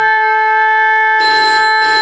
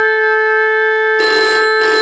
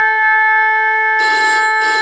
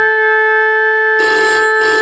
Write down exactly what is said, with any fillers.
(no speech)